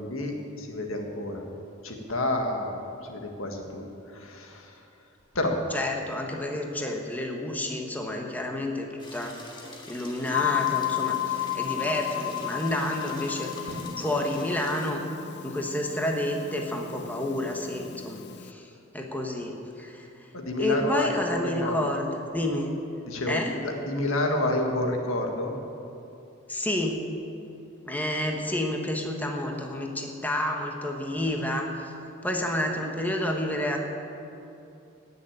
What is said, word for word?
lì si vede ancora, città si vede questo tutto. Però certo, anche perché c'è le luci, insomma, è chiaramente tutta illuminata, insomma, è diverso, ma andando invece fuori Milano, in queste stradette, fa un po' paura, sì, insomma, è così. Di e poi cosa mi ricordo? Dimmi. Dicevo, eh? Di Milano hai un buon ricordo? Sì, eh, sì, mi è piaciuta molto come città, molto viva. Poi siamo andati un periodo a vivere a